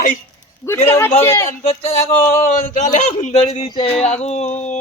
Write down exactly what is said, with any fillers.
গুটকা খাচ্ছে দেখো, জলে আগুন ধরে দিয়েছে, আগুন।